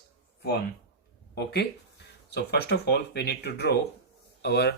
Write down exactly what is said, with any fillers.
one. Okay, so first of all we need to draw our